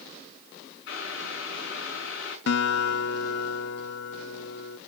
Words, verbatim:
(no speech)